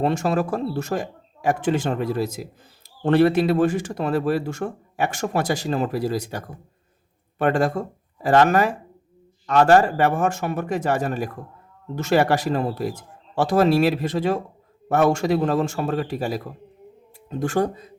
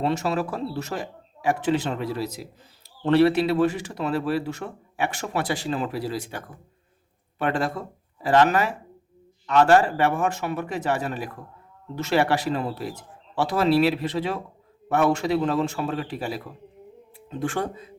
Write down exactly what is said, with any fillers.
বন সংরক্ষণ দুশো একচল্লিশ নম্বর পেজে রয়েছে। অণুজীবের তিনটে বৈশিষ্ট্য তোমাদের বইয়ের দুশো একশো পঁচাশি নম্বর পেজে রয়েছে। দেখো পরেরটা দেখো, রান্নায় আদার ব্যবহার সম্পর্কে যা জানা লেখো, দুশো একাশি নম্বর পেজ। অথবা নিমের ভেষজ বা ঔষধি গুণাগুণ সম্পর্কে টিকা লেখো, দুশো